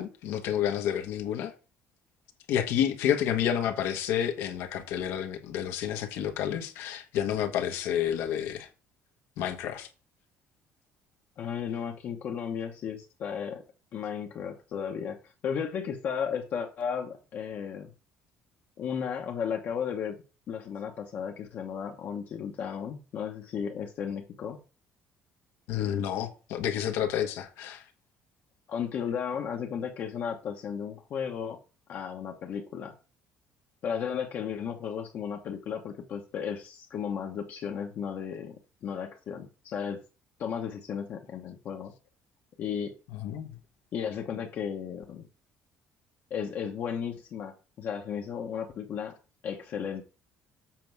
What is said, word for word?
no tengo ganas de ver ninguna. Y aquí, fíjate que a mí ya no me aparece en la cartelera de, de los cines aquí locales, ya no me aparece la de Minecraft. Ah, no, aquí en Colombia sí está eh, Minecraft todavía. Pero fíjate que está, está eh, una, o sea, la acabo de ver la semana pasada que se llamaba Until Dawn. No sé si está en México. Mm, No, ¿de qué se trata esa? Until Dawn, haz de cuenta que es una adaptación de un juego a una película. Pero haz de cuenta que el mismo juego es como una película porque pues te- es como más de opciones, no de, no de acción. O sea, es, tomas decisiones en, en el juego. Y, Ujú. y haz de cuenta que es, es buenísima. O sea, se me hizo una película excelente.